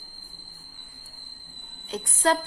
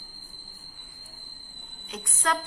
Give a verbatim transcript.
except